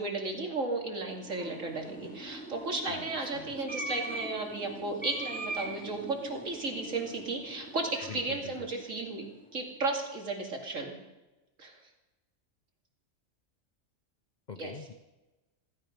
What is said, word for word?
में डलेगी वो in line से रिलेटेड डलेगी। तो कुछ लाइनें आ जाती हैं जिस लाइक मैं अभी आपको एक लाइन बताऊंगी जो बहुत छोटी सी डिसेंट सी थी। कुछ एक्सपीरियंस से मुझे फील हुई कि trust is a deception. Okay. Yes.